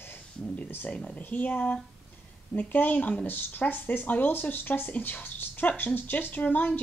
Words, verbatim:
I'm going to do the same over here. And again, I'm going to stress this. I also stress it in your instructions just to remind you